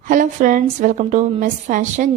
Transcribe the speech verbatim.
Hello friends, welcome to Miss Fashion.